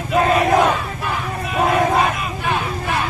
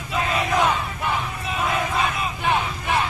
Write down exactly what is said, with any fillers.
中国